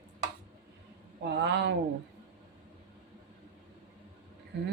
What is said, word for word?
Wow.